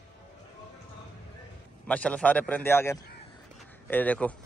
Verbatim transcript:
माशाल्लाह सारे परिंदे आ गए। ये देखो